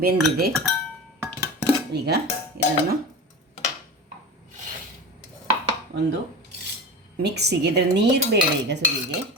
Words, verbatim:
ಬೆಂದಿದೆ. ಈಗ ಇದನ್ನು ಒಂದು ಮಿಕ್ಸಿಗೆ, ಇದರ ನೀರು ಬೇಡ ಈಗ ಸರಿಗೆ,